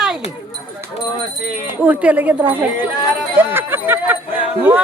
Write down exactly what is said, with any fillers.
Uy, talaga drama.